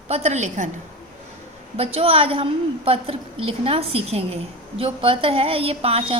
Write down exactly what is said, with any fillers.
पत्र लेखन। बच्चों आज हम पत्र लिखना सीखेंगे। जो पत्र है ये पांच